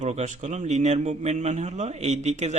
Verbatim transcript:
প্রকাশ করলাম। Linear movement মানে হলো এই দিকে